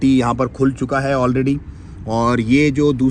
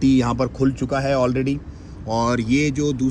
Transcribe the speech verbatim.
यहाँ पर खुल चुका है ऑलरेडी। और ये जो